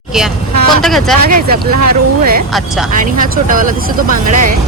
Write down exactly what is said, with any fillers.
कोणता घ्यायचा? हा घ्यायचा आपला, हा रोहू आहे. अच्छा. आणि हा छोटावाला दिसतो तो बांगडा आहे.